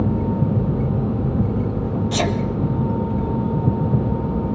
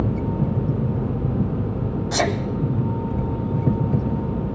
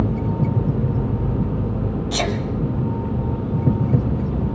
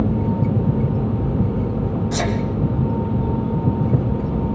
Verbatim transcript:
(no speech)